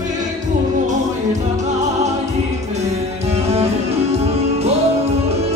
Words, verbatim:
(no speech)